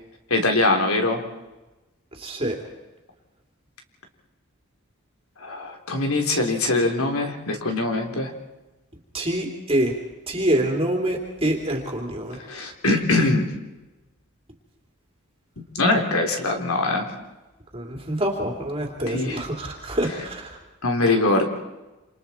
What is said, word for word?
È italiano, vero? Sì. Come inizia l'iniziale del nome, del cognome? Beh. T E. T è il nome, E è il cognome. Non è Tesla, no, eh. No, non è Tesla. Non mi ricordo.